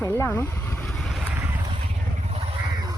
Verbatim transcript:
സ്മെല്ലാണ്.